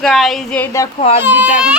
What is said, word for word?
guys এই দেখো অদ্রিতা এখন